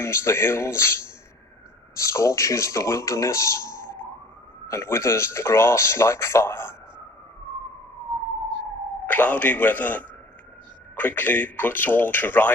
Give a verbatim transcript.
the hills, scorches the wilderness, and withers the grass like fire. Cloudy weather quickly puts all to rights.